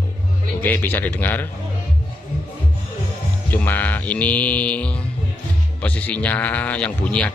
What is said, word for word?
Oke, bisa didengar. Cuma ini posisinya yang bunyi